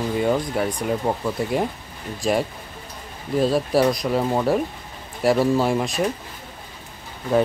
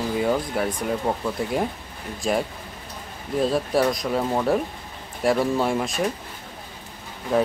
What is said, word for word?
viewers, গাড়ি সেলের পক্ষ থেকে জ্যাক দুই হাজার তেরো সালের মডেল, তেরো নয় মাসের